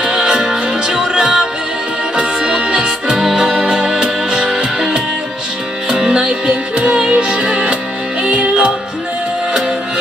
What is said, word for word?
dziurawy, smutny stróż, lecz najpiękniejszy